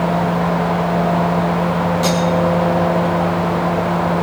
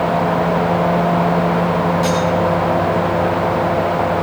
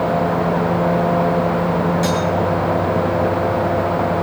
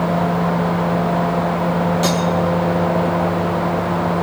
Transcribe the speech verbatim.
(no speech)